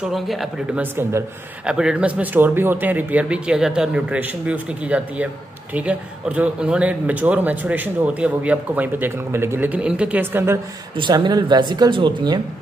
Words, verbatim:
Store होंगे epididymis के अंदर। एपिडिडमस में स्टोर भी होते हैं, रिपेयर भी किया जाता है, न्यूट्रिशन भी उसकी की जाती है, ठीक है। और जो उन्होंने मेच्योर मैचुरेशन जो होती है वो भी आपको वहीं पे देखने को मिलेगी। लेकिन इनके केस के अंदर जो सेमिनल वेसिकल्स होती हैं